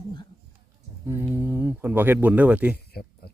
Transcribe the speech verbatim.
อืมเพิ่นบอกเฮ็ดบุญเด้อว่าติครับ